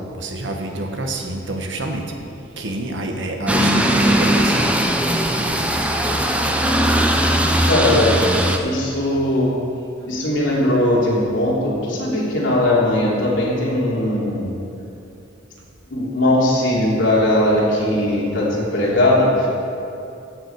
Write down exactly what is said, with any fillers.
você já vê idiocracia. Então, justamente, quem aí é a isso, isso me lembrou de um ponto. Tu sabia que na Alemanha também tem um, um auxílio para a galera que está desempregada?